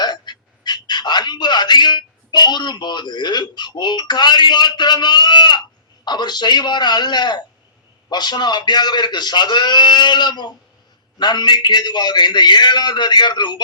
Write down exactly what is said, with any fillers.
அன்பு அதிகம் கூறும் போது ஒரு காரியம் மாத்திரம்தான் அவர் செய்வார் அல்ல. வசனம் அப்படியாகவே இருக்கு, சகலமும் நன்மைக்கு ஏதுவாக. இந்த ஏழாவது அதிகாரத்துல